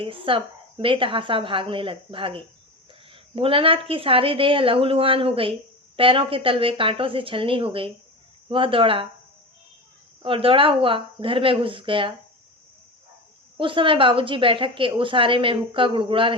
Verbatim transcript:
सब बेतहाशा भागने लग भागे। भोलानाथ की सारी देह लहूलुहान हो गई, पैरों के तलवे कांटों से छलनी हो गई। वह दौड़ा और दौड़ा हुआ घर में घुस गया। उस समय बाबूजी बैठक के ओसारे में हुक्का गुड़गुड़ा रहे